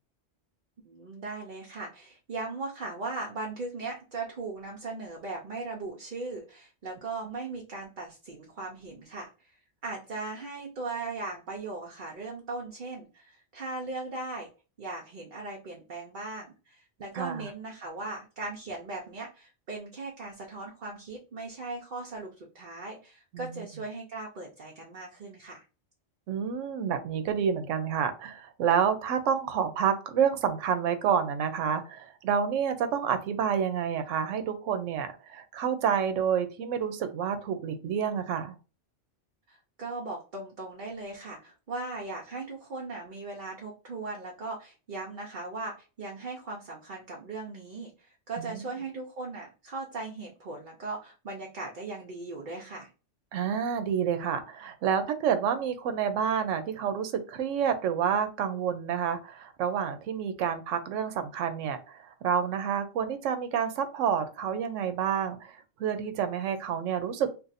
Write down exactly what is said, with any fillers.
อืมได้เลยค่ะย้ำว่าค่ะว่าบันทึกเนี้ยจะถูกนำเสนอแบบไม่ระบุชื่อแล้วก็ไม่มีการตัดสินความเห็นค่ะอาจจะให้ตัวอย่างประโยคอะค่ะเริ่มต้นเช่นถ้าเลือกได้อยากเห็นอะไรเปลี่ยนแปลงบ้างแล้วก็ค่ะเน้นนะคะว่าการเขียนแบบเนี้ยเป็นแค่การสะท้อนความคิดไม่ใช่ข้อสรุปสุดท้ายอืก็จะช่วยให้ม กล้าเปิดใจกันมากขึ้นค่ะ อืมแบบนี้ก็ดีเหมือนกันค่ะแล้วถ้าต้องขอพักเรื่องสำคัญไว้ก่อนนะนะคะเราเนี่ยจะต้องอธิบายยังไงอะคะให้ทุกคนเนี่ยเข้าใจโดยที่ไม่รู้สึกว่าถูกหลีกเลี่ยงอะค่ะก็บอกตรงๆได้เลยค่ะว่าอยากให้ทุกคนน่ะมีเวลาทบทวนแล้วก็ย้ำนะคะว่ายังให้ความสำคัญกับเรื่องนี้ก็จะช่วยให้ทุกคนน่ะเข้าใจเหตุผลแล้วก็บรรยากาศจะยังดีอยู่ด้วยค่ะ อาดีเลยค่ะแล้วถ้าเกิดว่ามีคนในบ้านอะที่เขารู้สึกเครียดหรือว่ากังวลนะคะระหว่างที่มีการพักเรื่องสำคัญเนี่ยเรานะคะควรที่จะมีการซัปพอร์ตเขายังไงบ้างเพื่อที่จะไม่ให้เขาเนี่ยรู้สึก